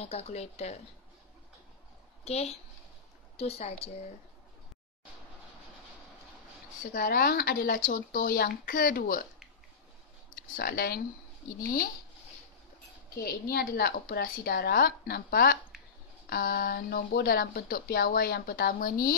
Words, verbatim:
calculator. Okey, itu saja. Sekarang adalah contoh yang kedua. Soalan ini. Okey, ini adalah operasi darab. Nampak uh, nombor dalam bentuk piawai yang pertama ni